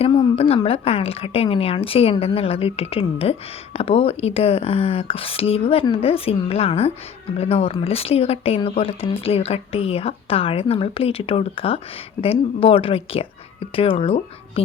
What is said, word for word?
ഇതിന് മുമ്പ് നമ്മൾ പാനൽ കട്ട് എങ്ങനെയാണ് ചെയ്യേണ്ടതെന്നുള്ളത് ഇട്ടിട്ടുണ്ട്. അപ്പോൾ ഇത് കഫ് സ്ലീവ് വരുന്നത് സിമ്പിളാണ്. നമ്മൾ നോർമൽ സ്ലീവ് കട്ട് ചെയ്യുന്ന പോലെ തന്നെ സ്ലീവ് കട്ട് ചെയ്യുക, താഴെ നമ്മൾ പ്ലീറ്റ് ഇട്ട് കൊടുക്കുക, ദെൻ ബോർഡർ വയ്ക്കുക, ഇത്രയേ ഉള്ളൂ.